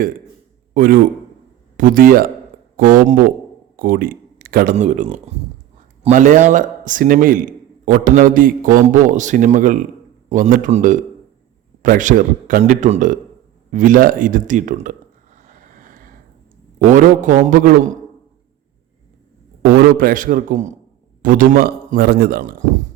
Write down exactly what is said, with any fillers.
ഒരു പുതിയ കോംബോ കൂടി കടന്നു വരുന്നു. മലയാള സിനിമയിൽ ഒട്ടനവധി കോംബോ സിനിമകൾ വന്നിട്ടുണ്ട്, പ്രേക്ഷകർ കണ്ടിട്ടുണ്ട്, വില ഇരുത്തിയിട്ടുണ്ട്. ഓരോ കോംബോകളും ഓരോ പ്രേക്ഷകർക്കും പുതുമ നിറഞ്ഞതാണ്.